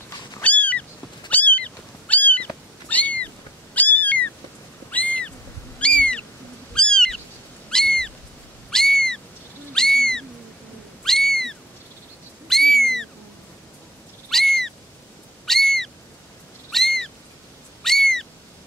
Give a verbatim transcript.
(no speech)